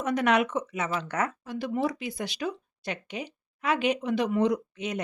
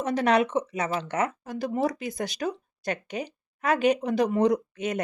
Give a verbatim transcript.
ಒಂದು ನಾಲ್ಕು ಲವಂಗ, ಒಂದು ಮೂರು ಪೀಸಷ್ಟು ಚಕ್ಕೆ, ಹಾಗೆ ಒಂದು ಮೂರು ಏಲಕ್ಕಿ